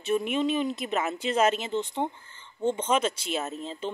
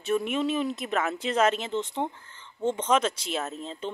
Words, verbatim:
जो new new इनकी branches आ रही हैं दोस्तों वो बहुत अच्छी आ रही हैं। तो